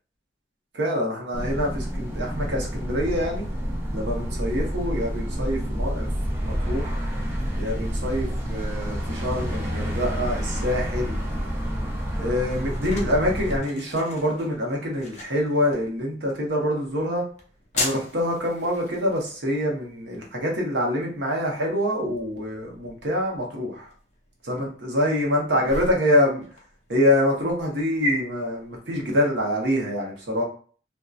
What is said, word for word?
فعلا احنا هنا في اسكندريه، احنا كاسكندريه يعني لما بنصيفوا يا بنصيف في م- في مطروح، يا بنصيف آه، في شرم، الغردقه، الساحل. آه، من- دي من الاماكن، يعني الشرم برضو من الاماكن الحلوه اللي انت تقدر برضو تزورها. انا رحتها كام مره كده، بس هي من الحاجات اللي علمت معايا حلوه وممتعه مطروح. زي ما انت زي ما انت عجبتك هي. هي مطروح دي ما- مفيش جدال عليها يعني بصراحه.